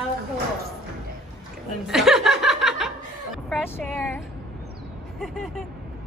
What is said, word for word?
How cool. Fresh air.